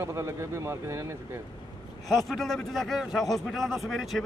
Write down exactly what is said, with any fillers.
ਪਤਾ ਲੱਗਿਆ ਵੀ ਮਾਰ ਕੇ ਇਹਨਾਂ ਨੇ ਸੁੱਟਿਆ ਹਸਪੀਟਲ ਦੇ ਵਿੱਚ ਜਾ ਕੇ ਹਸਪੀਟਲਾਂ ਦਾ ਸਵੇਰੇ ਛੇ